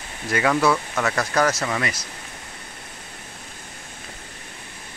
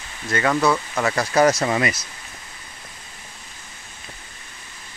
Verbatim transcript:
llegando a la cascada de Samamés.